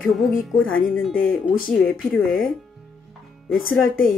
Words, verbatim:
교복 입고 다니는데 옷이 왜 필요해? 외출할 때